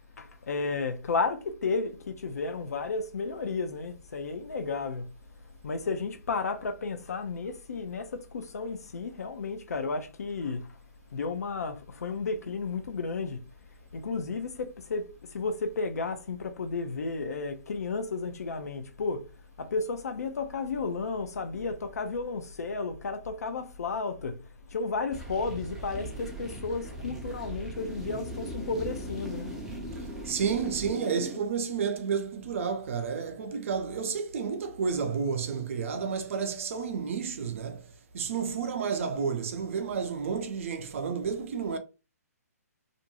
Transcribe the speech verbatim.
É, claro que, teve, que tiveram várias melhorias, né? Isso aí é inegável. Mas se a gente parar para pensar nesse, nessa discussão em si, realmente, cara, eu acho que deu uma, foi um declínio muito grande. Inclusive, se, se, se você pegar assim para poder ver é, crianças antigamente, pô, a pessoa sabia tocar violão, sabia tocar violoncelo, o cara tocava flauta, tinham vários hobbies e parece que as pessoas culturalmente hoje em dia elas estão se empobrecendo, né? Sim, sim, é esse empobrecimento mesmo cultural, cara, é complicado. Eu sei que tem muita coisa boa sendo criada, mas parece que são em nichos, né? Isso não fura mais a bolha, você não vê mais um monte de gente falando, mesmo que não é